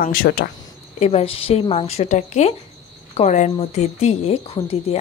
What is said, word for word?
মাংসটা। এবার সেই মাংসটাকে কড়াইয়ের মধ্যে দিয়ে খুন্তি দিয়ে